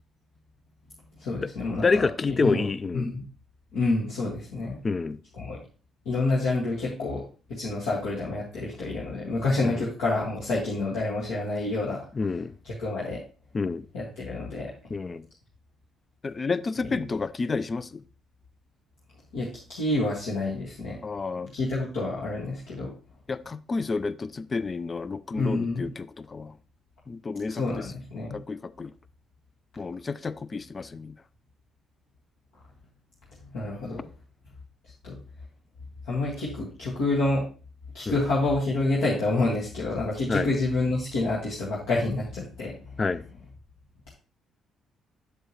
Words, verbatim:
そうですね。誰か聞いてもいい。うん、うん、そうですね。うん、いろんなジャンル結構うちのサークルでもやってる人いるので、昔の曲からもう最近の誰も知らないような曲までやってるので。うんうん、レッド・ツェッペリンとか聞いたりします？いや、聞きはしないですね。あ聞いたことはあるんですけど。いや、かっこいいですよ、レッド・ツェッペリンのロックンロールっていう曲とかは。本当名作です。ですね、かっこいいかっこいい。もうめちゃくちゃコピーしてますよ、みんな。なるほど。ちょっと、あんまり聞く曲の聞く幅を広げたいと思うんですけど、うん、なんか結局自分の好きなアーティストばっかりになっちゃって。はい。